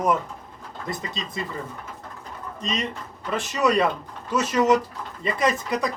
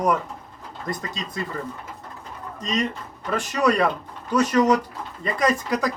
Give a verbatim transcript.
От, десь такі цифри. І про що я? То, що от якась катаклізм